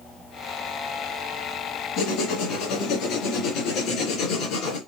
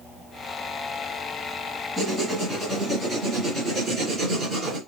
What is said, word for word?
(no speech)